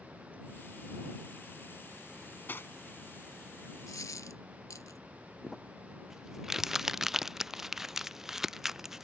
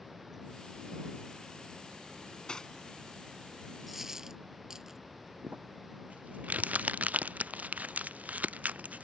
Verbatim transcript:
(no speech)